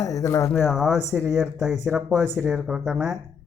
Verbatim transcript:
இதில் வந்து ஆசிரியர் த சிறப்பாசிரியர்களுக்கான